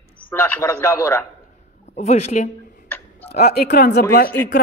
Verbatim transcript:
нашего разговора. Вышли. А, экран заблокирован.